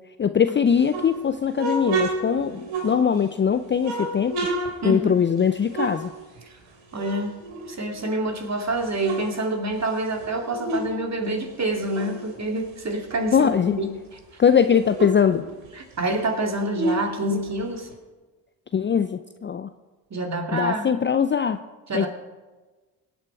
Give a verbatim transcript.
Eu preferia que fosse na academia, mas como normalmente não tem esse tempo, eu improviso dentro de casa. Olha, você, você me motivou a fazer. E pensando bem, talvez até eu possa fazer meu bebê de peso, né? Porque se ele ficar em cima de mim. Quanto é que ele tá pesando? Ah, ele tá pesando já quinze quilos. quinze? Ó. Já dá pra... Dá sim pra usar. Já é. dá...